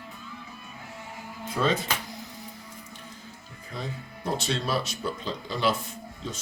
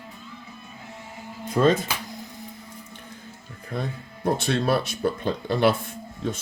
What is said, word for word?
thread. Okay, not too much, but enough. You'll